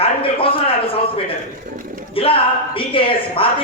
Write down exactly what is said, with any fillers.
కార్మికుల కోసం సంస్థ పెట్టారు. ఇలా బీకేఎస్